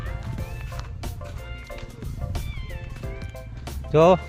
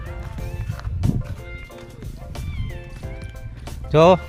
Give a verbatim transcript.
જો